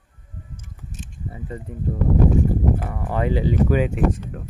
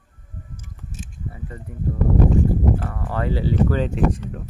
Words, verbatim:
దాంట్లో దీంట్లో oil liquid అయితే ఇచ్చాడు.